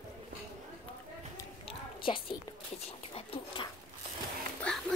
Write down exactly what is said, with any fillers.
Ya sé lo que significa pintar. Vamos.